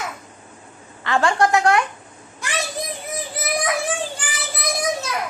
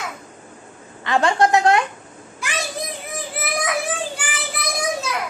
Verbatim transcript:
আবার কথা কয়